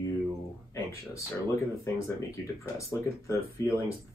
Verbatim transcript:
you anxious, or look at the things that make you depressed. Look at the feelings,